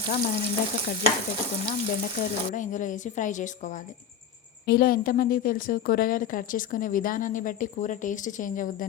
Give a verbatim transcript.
మనం ఇందాక కట్ చేసి పెట్టుకున్న బెండకాయలు కూడా ఇందులో వేసి ఫ్రై చేసుకోవాలి. మీలో ఎంతమందికి తెలుసు కూరగాయలు కట్ చేసుకునే విధానాన్ని బట్టి కూర టేస్ట్ చేంజ్ అవుద్దని.